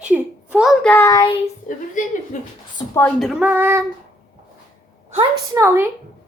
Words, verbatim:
iki. Fall Guys. Öbürü de Spider-Man. Hangisini alayım?